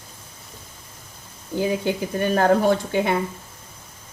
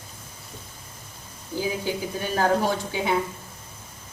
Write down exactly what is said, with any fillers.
ये देखिए कितने नरम हो चुके हैं।